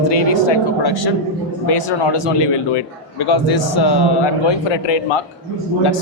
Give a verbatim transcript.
Three weeks time for production. Based on orders only, we'll do it because this uh, I'm going for a trademark. That's